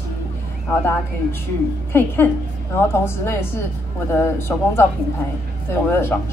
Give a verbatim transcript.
然后大家可以去看一看。然后同时那也是我的手工皂品牌，对我的